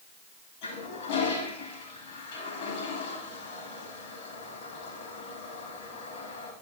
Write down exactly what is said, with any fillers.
(no speech)